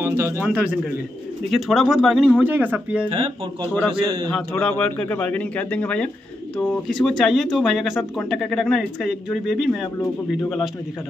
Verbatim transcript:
One thousand करके। देखिए थोड़ा बहुत बार्गेनिंग हो जाएगा सब पे, थोड़ा हाँ थोड़ा बहुत करके बार्गेनिंग कर देंगे भैया। तो किसी को चाहिए तो भैया के साथ कांटेक्ट करके रखना। इसका एक जोड़ी बेबी मैं आप लोगों को वीडियो का लास्ट में दिखा